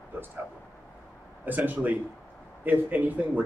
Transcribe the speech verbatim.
those tableaux. Essentially, if anything were